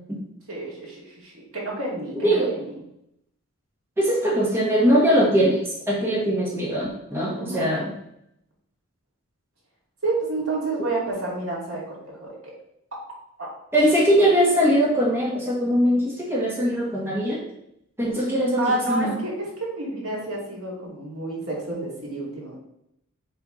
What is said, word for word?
Sí, sí, sí, sí, sí. Creo que ni, creo que Sí, ni. es esta cuestión del no ya lo tienes, ¿a qué le tienes miedo? ¿No? O Ujú. sea, Sí, pues entonces voy a empezar mi danza de cortejo de que... pensé que ya habías salido con él, o sea, cuando me dijiste que habías salido con alguien, pensé que era esa Ah, no, es persona. que, es que mi vida sí ha sido como muy Sex and the City últimamente.